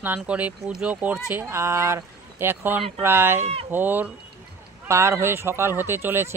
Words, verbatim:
স্নান করে পুজো করছে আর এখন প্রায় ভোর পার হয়ে সকাল হতে চলেছে।